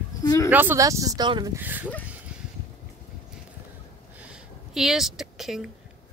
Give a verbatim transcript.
And also, that's just Donovan. He is the king.